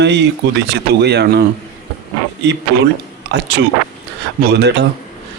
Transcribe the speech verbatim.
ഈ കുതിച്ചെത്തുകയാണ് ഇപ്പോൾ അച്ചു. മുകുന്ദേട്ടാ,